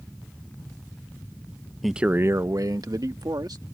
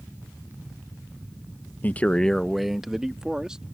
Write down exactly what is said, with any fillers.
He carried her away into the deep forest.